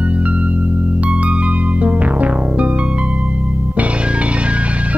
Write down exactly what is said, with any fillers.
(no speech)